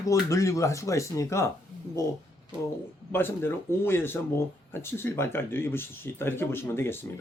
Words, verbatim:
늘리고 할 수가 있으니까 뭐 어, 말씀대로 오후에서 뭐 한 칠 시 반까지도 입으실 수 있다 이렇게 보시면 되겠습니다.